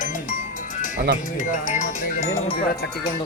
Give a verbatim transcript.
ಅಣ್ಣ ಕಟ್ಟಿಕೊಂಡು